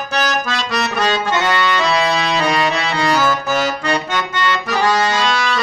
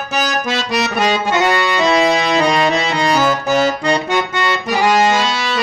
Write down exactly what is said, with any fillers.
(no speech)